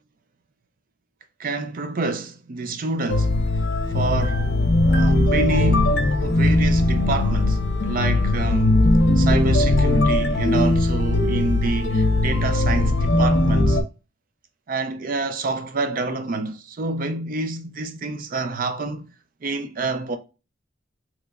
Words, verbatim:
can prepare the students for uh, many various departments like um, cyber security and also in the data science departments and uh, software development. So when is these things are happen in a